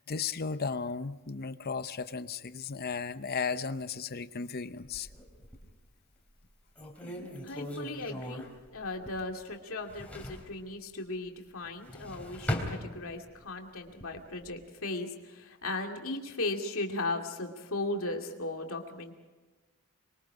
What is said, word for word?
This slows down cross references and adds unnecessary confusions. Opening and I closing fully a drawer. agree. Uh, the structure of the repository needs to be defined. Uh, we should categorize content by project phase, and each phase should have subfolders for documentation